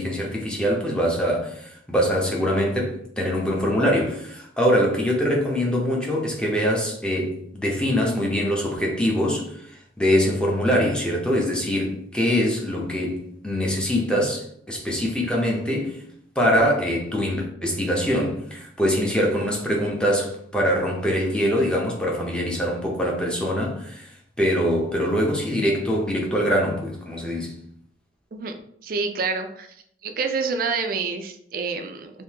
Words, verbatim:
inteligencia artificial, pues vas a, vas a seguramente tener un buen formulario. Ahora, lo que yo te recomiendo mucho es que veas, eh, definas muy bien los objetivos de ese formulario, ¿cierto? Es decir, qué es lo que necesitas específicamente para eh, tu investigación. Puedes iniciar con unas preguntas para romper el hielo, digamos, para familiarizar un poco a la persona, pero, pero luego sí directo, directo al grano, pues, como se dice. Ujú. Sí, claro. Creo que ese es uno de mis em,